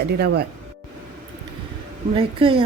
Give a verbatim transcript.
di rawat. Mereka yang